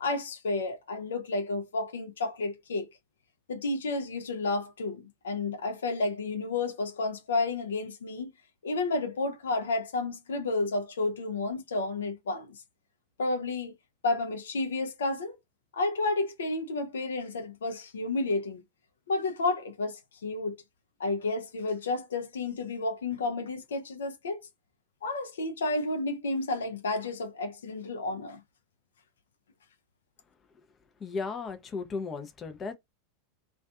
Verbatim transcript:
I swear, I looked like a walking chocolate cake. The teachers used to laugh too, and I felt like the universe was conspiring against me. Even my report card had some scribbles of Chotu monster on it once, probably by my mischievous cousin. I tried explaining to my parents that it was humiliating, but they thought it was cute. I guess we were just destined to be walking comedy sketches as kids. Honestly, childhood nicknames are like badges of accidental honor. Yeah, Chotu Monster. That